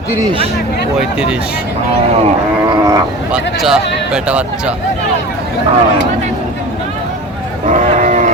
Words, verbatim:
তিরিশ পঁয়ত্রিশ বাচ্চা পেটা বাচ্চা